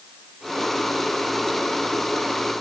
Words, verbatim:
(no speech)